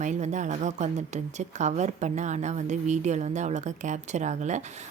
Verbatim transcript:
மயில் வந்து அழகாக உட்காந்துட்டு இருந்துச்சு, கவர் பண்ண. ஆனால் வந்து வீடியோவில் வந்து அவ்வளோக்கா கேப்சர் ஆகலை.